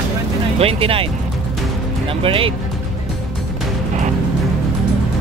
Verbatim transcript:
twenty-nine. Number eight.